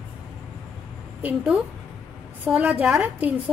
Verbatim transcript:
into सोलह हजार तीन सौ